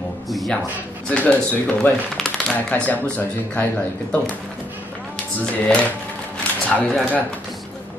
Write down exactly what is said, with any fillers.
不一样。这个水果味，大家看一下，不小心开了一个洞，直接尝一下看。